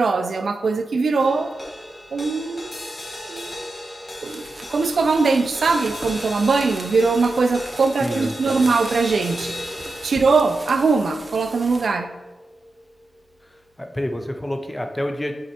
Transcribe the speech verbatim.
É uma coisa que virou um... como escovar um dente, sabe? Como tomar banho, virou uma coisa completamente normal pra gente. Tirou, arruma, coloca no lugar. Ah, peraí, você falou que até o dia